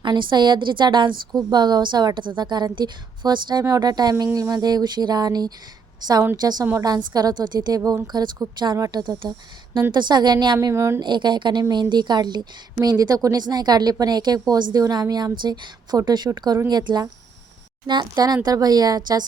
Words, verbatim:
आणि सह्याद्रीचा डान्स खूप बघावासा वाटत होता, कारण ती फर्स्ट टाईम एवढ्या टायमिंगमध्ये उशिरा आणि साऊंडच्या समोर डान्स करत होती. ते बघून खरंच खूप छान वाटत होतं. नंतर सगळ्यांनी आम्ही मिळून एका एकाने मेहंदी काढली. मेहंदी तर कुणीच नाही काढली, पण एक एक पोज देऊन आम्ही आमचे फोटोशूट करून घेतला. ना त्यानंतर भैयाच्या